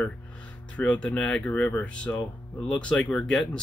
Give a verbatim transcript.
throughout the Niagara River. So it looks like we're getting